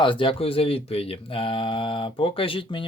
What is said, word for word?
Дякую за відповіді. Покажіть мені